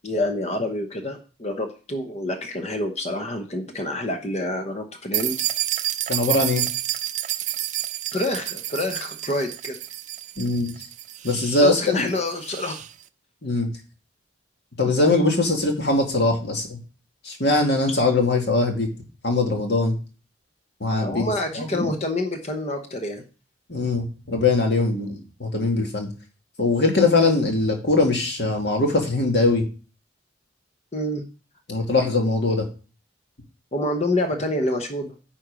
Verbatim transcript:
يعني عربي وكده جربته، والأكل كان حلو بصراحة. يمكن كان أحلى أكل جربته في الهند. كان عبارة عن ايه؟ فراخ فراخ فرايد كده. مم. بس ازاي بس اصلا؟ كان حلو أوي بصراحة. مم. طب ازاي ما يجيبوش مثلا سيرة محمد صلاح مثلا؟ اشمعنى ننسى عجرم هيفاء وهبي، محمد رمضان، وهبي؟ هما أكيد كانوا مهتمين بالفن أكتر يعني. امم باين عليهم مهتمين بالفن. وغير كده فعلا الكورة مش معروفة في الهند أوي. مم. أنا متلاحظ الموضوع ده. هما عندهم لعبة تانية اللي مشهورة.